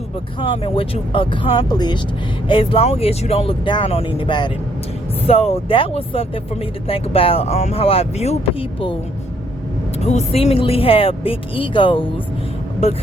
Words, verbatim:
you've become and what you've accomplished, as long as you don't look down on anybody. So that was something for me to think about, um, how I view people who seemingly have big egos, because